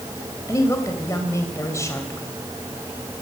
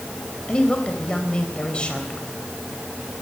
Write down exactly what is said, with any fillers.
And he looked at the young maid very sharply.